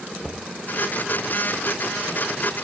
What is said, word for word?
(no speech)